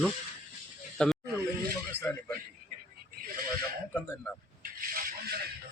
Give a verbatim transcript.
તમે